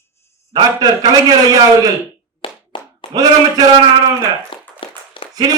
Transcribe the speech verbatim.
Doctor கலைஞர் ஐயா அவர்கள் முதலமைச்சரான ஆனவங்க.